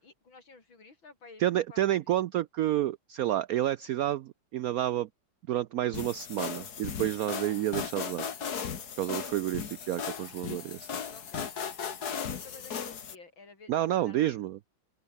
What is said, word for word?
E nós tínhamos frigorífico, não, tendo, tendo em conta que, sei lá, a eletricidade ainda dava durante mais uma semana e depois nós ia deixar de dar por causa do frigorífico e a congelador e assim. Não, não, diz-me.